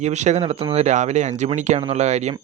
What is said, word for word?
ഈ അഭിഷേകം നടത്തുന്നത് രാവിലെ അഞ്ച് മണിക്കാണെന്നുള്ള കാര്യം